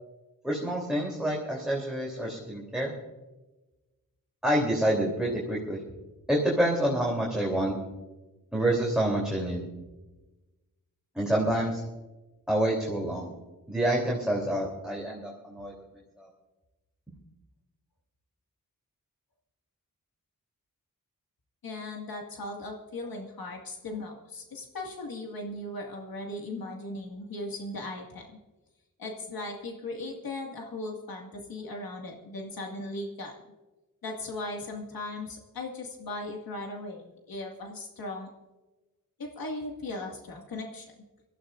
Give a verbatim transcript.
For small things like accessories or skincare, I decided pretty quickly. It depends on how much I want versus how much I need. And sometimes I wait too long. The item sells out. I end up annoyed at myself. And that sold out feeling hurts the most, especially when you were already imagining using the item. It's like you created a whole fantasy around it, then suddenly gone. That's why sometimes I just buy it right away if a strong if I feel a strong connection.